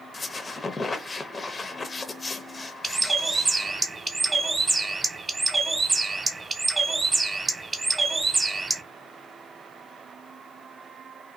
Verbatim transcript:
(no speech)